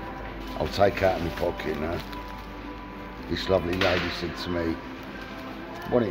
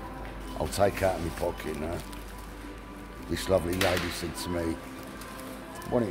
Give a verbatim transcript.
I'll take out of my pocket now. This lovely lady said to me,